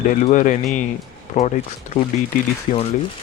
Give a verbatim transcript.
deliver any products through D T D C only.